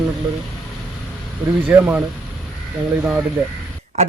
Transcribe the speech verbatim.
ഒരു വിജയമാണ് ഞങ്ങൾ ഈ നാടിൻ്റെ